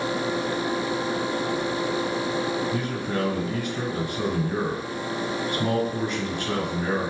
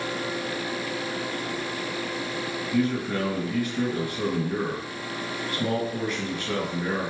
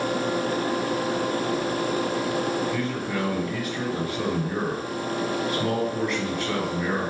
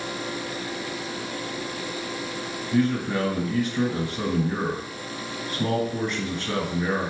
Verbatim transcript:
These are found in Eastern and Southern Europe, small portions of South America,